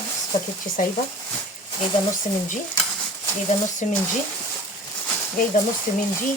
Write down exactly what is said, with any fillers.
سباكيتي سايبه. جايبه نص من دي، جايبه نص من دي، جايبه نص من دي،